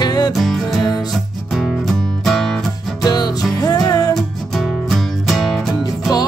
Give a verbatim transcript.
at the past, dealt your hand.